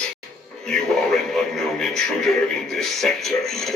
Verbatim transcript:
You are an unknown intruder in this sector.